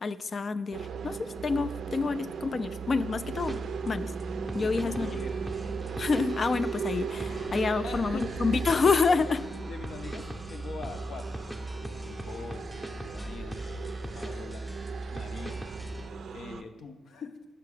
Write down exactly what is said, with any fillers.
Alexander. No sé, tengo, tengo varios compañeros. Bueno, más que todo, manes. Yo viejas no. Ah, bueno, pues ahí, ahí ya formamos el combito. De mis amigas tengo a cuatro. O Daniel, Paola, María, eh, tú.